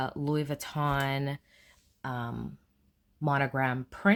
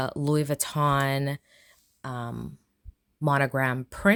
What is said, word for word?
Louis Vuitton um, monogram print.